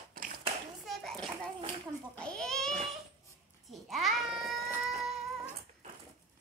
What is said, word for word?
Ini saya pakai ini tempat air. Tidak.